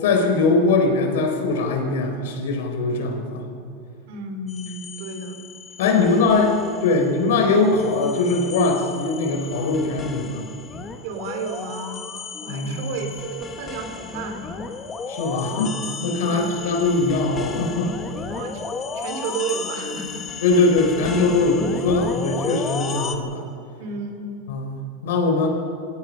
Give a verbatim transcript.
再去油锅里面再复炸一遍，实际上就是这样子。嗯，对的。哎，你们那对你们那也有烤，就是土耳其那个烤肉卷吗？有啊有啊，我还吃过一次，分量很大。是吗？那看来大家都一样。全球都有吧？对对对，全球都有，说的很对，确实是这样子的。嗯。啊，那我们。